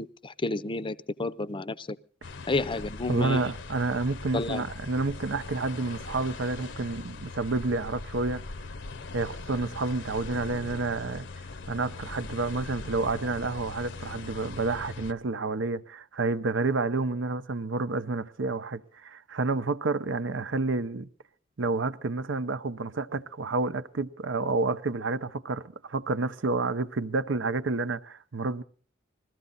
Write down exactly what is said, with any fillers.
تحكي لزميلك، تفضفض مع نفسك، اي حاجه. طب المهم انا انا ممكن طلع. مثلا ان انا ممكن احكي لحد من اصحابي، فده ممكن يسبب لي اعراض شويه. آه، خصوصا ان اصحابي متعودين عليا ان انا انا اكتر حد بقى، مثلا في لو قاعدين على القهوه او حاجه، اكتر حد ب- بضحك الناس اللي حواليا. فيبقى غريب عليهم ان انا مثلا بمر بازمه نفسيه او حاجه. فانا بفكر يعني اخلي ال- لو هكتب مثلا باخد بنصيحتك واحاول اكتب او أو اكتب الحاجات، افكر افكر نفسي واجيب فيدباك للحاجات اللي انا مريت